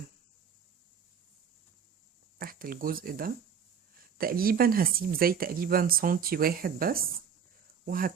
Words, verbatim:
تحت الجزء ده تقريبا هسيب زي تقريبا سنتي واحد بس، وهب